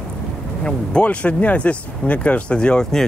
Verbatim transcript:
Больше дня здесь, мне кажется, делать нечего.